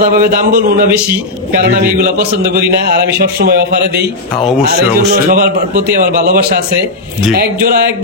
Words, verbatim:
ভাবে দাম বলবো না বেশি, কারণ আমি এগুলা পছন্দ করি না, আর আমি সবসময় অফারে দেই। অবশ্যই সবার প্রতি আমার ভালোবাসা আছে। এক জোড়া